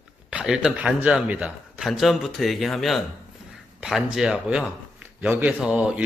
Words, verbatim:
일단 반지하입니다. 단점부터 얘기하면 반지하고요. 여기서